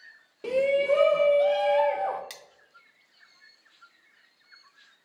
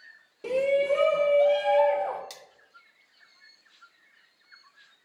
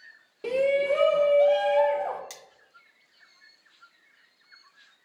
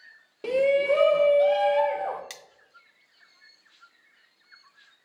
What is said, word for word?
(no speech)